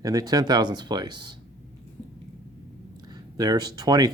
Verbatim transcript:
in the ten thousandths place. There's twenty